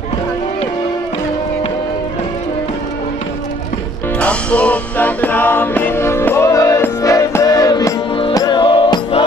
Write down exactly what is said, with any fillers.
Tampouco tá